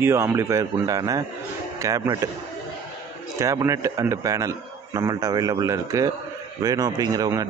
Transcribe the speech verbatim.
Audio ஆம்பிளிஃபயருக்கு உண்டான cabinet cabinet and panel நம்மள்ட்ட அவைலபிளில் இருக்குது. வேணும் அப்படிங்கிறவங்க